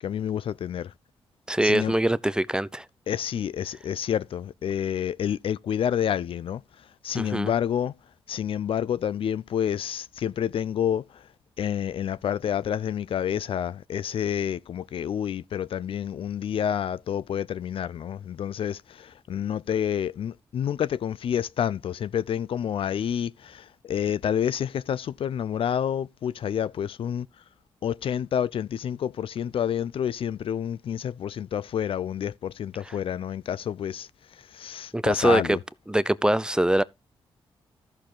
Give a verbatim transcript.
que a mí me gusta tener. Sí, Sin es em- muy gratificante. es, sí, es, es cierto, eh, el, el cuidar de alguien, ¿no? Sin Ujú. embargo, sin embargo, también pues siempre tengo eh, en la parte de atrás de mi cabeza ese como que, uy, pero también un día todo puede terminar, ¿no? Entonces, no te, nu- nunca te confíes tanto, siempre ten como ahí, eh, tal vez si es que estás súper enamorado, pucha, ya, pues un ochenta, ochenta y cinco por ciento adentro y siempre un quince por ciento afuera o un diez por ciento afuera, ¿no? En caso, pues, En caso de que, pasable. de que pueda suceder